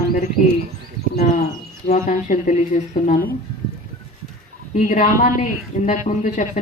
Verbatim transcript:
అందరికీ నా శుభాకాంక్షలు తెలియజేస్తున్నాను. ఈ గ్రామాన్ని ఇంతకు ముందు చెప్పిన